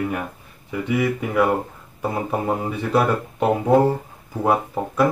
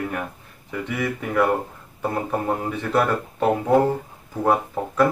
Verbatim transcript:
Jadi tinggal teman-teman di situ ada tombol buat token.